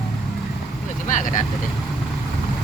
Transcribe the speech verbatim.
เมื่อสิมากระดาษเลย